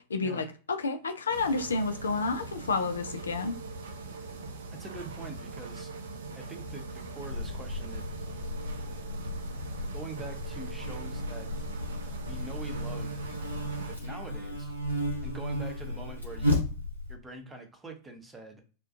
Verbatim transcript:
You'd be yeah. like, okay, I kind of understand what's going on. I can follow this again. That's a good point, because I think the, the core of this question is going back to shows that we know we love nowadays, and going back to the moment where you, your brain kind of clicked and said,